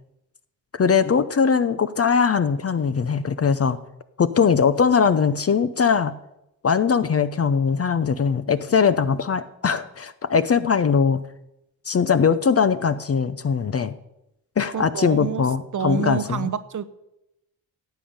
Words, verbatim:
그래도 틀은 꼭 짜야 하는 편이긴 해. 그래- 그래서 보통 이제 어떤 사람들은 진짜 완전 계획형 사람들은 엑셀에다가 파, 엑셀 파일로 진짜 몇 초 단위까지 적는데 어, 너무, 아침부터 너무 밤까지. 강박적,